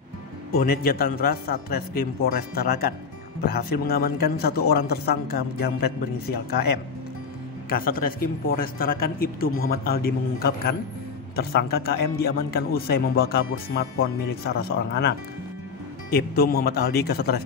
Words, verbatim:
Unit Jatanras Satreskrim Polres Tarakan berhasil mengamankan satu orang tersangka jambret berinisial K M. Kasat Reskrim Polres Tarakan Ibtu Muhammad Aldi mengungkapkan, tersangka K M diamankan usai membawa kabur smartphone milik salah seorang anak. Ibtu Muhammad Aldi Kasat Reskrim